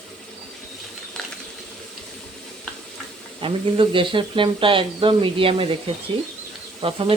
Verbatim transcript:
আমি কিন্তু গ্যাসের ফ্লেমটা একদম মিডিয়ামে রেখেছি। প্রথমে